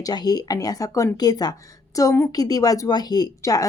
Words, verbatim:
आहे आणि असा कणकेचा चौमुखी दिवा जो आहे चा